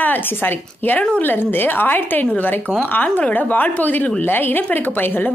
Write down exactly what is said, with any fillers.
sorry இருநூறுல இருந்து ஆயிரத்தி ஐநூறு வரைக்கும் ஆண்களோட வால் பகுதியில் உள்ள இனப்பெருக்க பைகள்ல